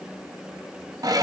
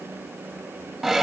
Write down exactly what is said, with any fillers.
(no speech)